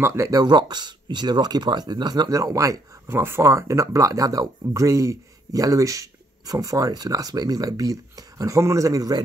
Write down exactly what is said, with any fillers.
like the rocks. You see the rocky parts. They're not, they're not white. From afar, they're not black. They have that grey, yellowish from far. So that's what it means by bead. And humnun doesn't mean red.